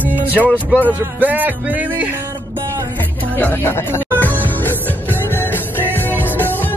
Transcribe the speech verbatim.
Jonas Brothers are back, baby.